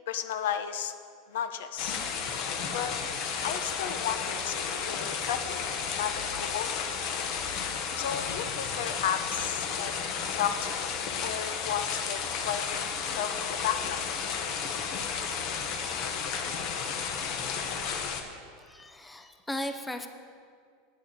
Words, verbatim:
personalized nudges. But I still want it to feel friendly, not overwhelming. So do you prefer apps like Countdown or ones with quiet flow in the background? I prefer